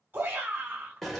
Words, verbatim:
(no speech)